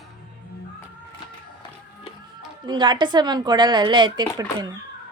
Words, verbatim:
ನಿಂಗೆ ಆಟ ಸಾಮಾನು ಕೊಡಲ್ಲ, ಎಲ್ಲ ಎತ್ತಿಟ್ಬಿಡ್ತೀನಿ.